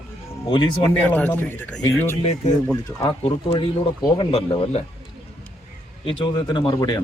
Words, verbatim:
Police വണ്ടികളൊന്നും വിയ്യൂരിലേക്ക് ആ കുറുക്ക് വഴിയിലൂടെ പോകണ്ടല്ലോ അല്ലേ? ഈ ചോദ്യത്തിന് മറുപടിയാണ്.